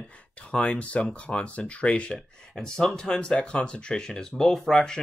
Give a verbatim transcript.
times some concentration. And sometimes that concentration is mole fraction,